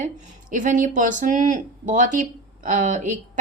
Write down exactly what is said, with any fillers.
even ये person बहुत ही एक